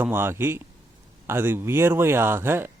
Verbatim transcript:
ஆகி அது வியர்வையாக